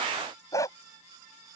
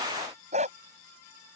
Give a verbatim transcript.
(no speech)